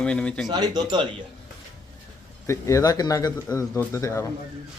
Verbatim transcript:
ਨਵੀਂ ਨਵੀਂ ਚੰਗੀ ਸਾਰੀ ਦੁੱਧ ਵਾਲੀ ਆ ਤੇ ਇਹਦਾ ਕਿੰਨਾ ਕੁ ਦੁੱਧ ਤੇ ਆ ਵਾ